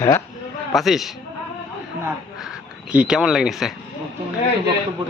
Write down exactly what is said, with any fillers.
হ্যাঁ পাচ্ছিস কি কেমন লাগছে?